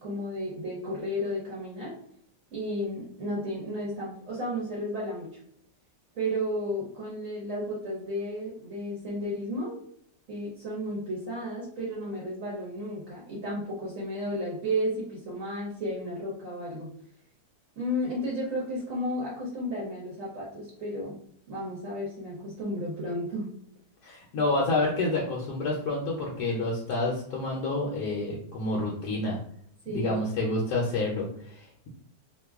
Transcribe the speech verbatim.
como de, de correr o de caminar y no, tiene, no es tan, o sea, uno se resbala mucho. Pero con eh, las botas de, de senderismo eh, son muy pesadas, pero no me resbalo nunca y tampoco se me dobla el pie si piso mal, si hay una roca o algo. Mm, entonces yo creo que es como acostumbrarme a los zapatos, pero vamos a ver si me acostumbro pronto. No, vas a ver que te acostumbras pronto porque lo estás tomando eh, como rutina. Digamos, Sí, te gusta hacerlo.